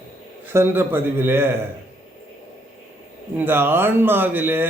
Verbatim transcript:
சென்ற பதிவிலே இந்த ஆன்மாவிலே